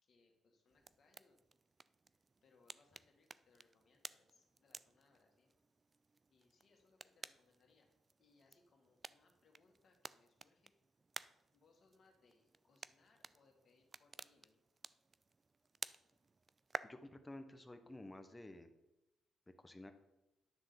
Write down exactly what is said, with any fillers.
que pues suena extraño, pero es bastante rico, te lo recomiendo, es de la zona de Brasil. Y sí, eso es lo que te recomendaría. Y así como una pregunta que me surge, ¿vos sos más de cocinar o de pedir por delivery? Yo completamente soy como más de, de cocinar.